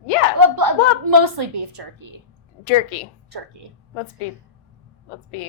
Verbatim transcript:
Yeah. Well, well, mostly beef jerky. Jerky. Jerky. Let's be, let's be